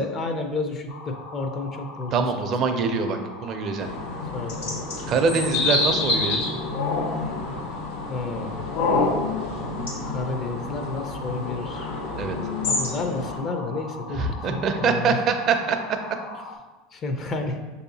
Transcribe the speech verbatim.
Aynen biraz üşüttü. Ortamı çok doğru. Tamam o zaman geliyor bak. Buna güleceğim. Evet. Karadenizliler nasıl oy verir? Hmm. Karadenizliler nasıl oy verir? Evet. Abi vermesinler de neyse. Şimdi hani